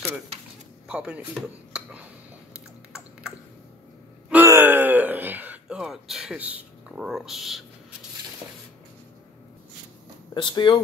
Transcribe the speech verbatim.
Gonna pop in and eat it. Oh, it tastes gross. S P O